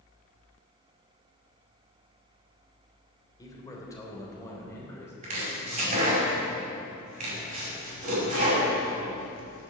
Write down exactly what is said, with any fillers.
Even where the total employment increases, the number of people working in factories is still very low.